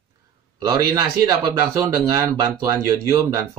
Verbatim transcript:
Klorinasi dapat berlangsung dengan bantuan yodium dan